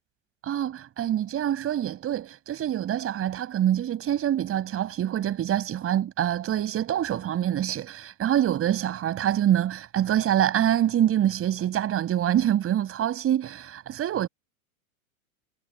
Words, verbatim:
哦，哎，你这样说也对，就是有的小孩儿他可能就是天生比较调皮，或者比较喜欢呃做一些动手方面的事，然后有的小孩儿他就能哎坐下来安安静静的学习，家长就完全不用操心，所以我